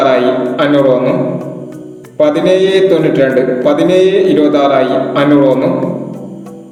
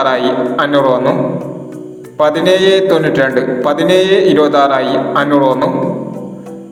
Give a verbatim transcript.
ആറായി അഞ്ഞൂറ് വന്നു. പതിനേഴ് തൊണ്ണൂറ്റി രണ്ട് പതിനേഴ് ഇരുപത്തി ആറായി അഞ്ഞൂറ് വന്നു.